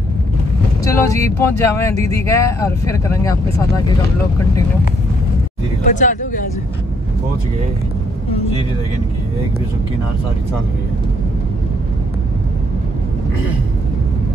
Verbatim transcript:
चलो जी पहुंच जावे दीदी गए और फिर करेंगे आपके साथ आगे का व्लॉग कंटिन्यू। बचा दोगे आज? पहुंच गए जीरी लगन की, एक भी सुखी नार सारी चल रही है।